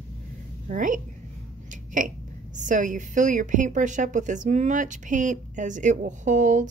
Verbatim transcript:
All right. Okay, so you fill your paintbrush up with as much paint as it will hold.